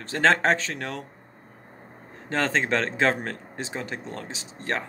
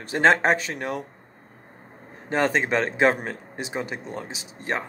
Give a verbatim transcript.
And actually, no. Now that I think about it, government is going to take the longest. Yeah.